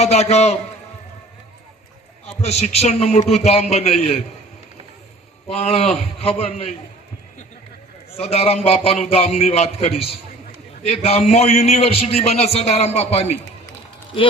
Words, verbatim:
આપણે શિક્ષણનું મોટું ધામ બનાવીએ પણ ખબર નહીં સદારામ બાપાનું ધામની વાત કરીશ. એ ધામમાં યુનિવર્સિટી બને સદારામ બાપાની.